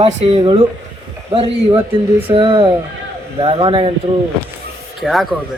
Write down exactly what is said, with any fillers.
ಶುಭಾಶಯಗಳು. ಬರ್ರಿ ಇವತ್ತಿನ ದಿವಸ ಬೆಳಗಾವ್ನಾಗಂತರೂ ಕೇಳಕ್ಕೆ ಹೋಗ್ಬೇಡಿ.